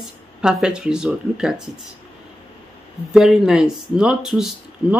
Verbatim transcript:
perfect result. Look at it. Very nice. Not too not